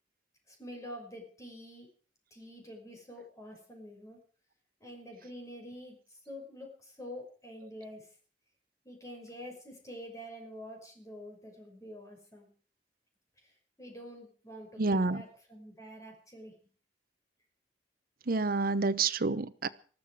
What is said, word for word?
Smell of the tea tea it will be so awesome, you know. And the greenery it so looks so endless. We can just stay there and watch those. That would be awesome. We don't want to come Yeah, back from there actually. yeah, that's true.